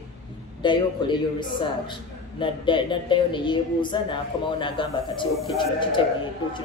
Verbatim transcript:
dayo kole your research na naddayo ne yebuuza na komawo nagamba kati okay kino kitegeedde